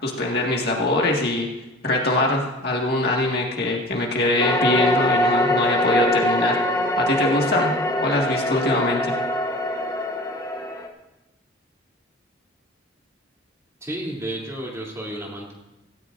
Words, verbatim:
suspender mis labores y retomar algún anime que, que me quedé viendo y no, no haya podido terminar. ¿A ti te gustan? ¿Cuál has visto últimamente? Sí, de hecho yo soy un amante.